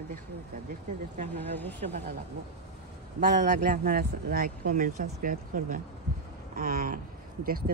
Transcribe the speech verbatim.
দেখতে দেখতে দেখতে আপনারা অবশ্যই ভালো লাগলো। ভালো লাগলে আপনারা লাইক কমেন্ট সাবস্ক্রাইব করবেন আর দেখতে